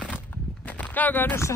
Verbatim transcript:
Käykäännyssä.